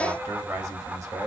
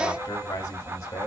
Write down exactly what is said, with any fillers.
after Rising from the Sky.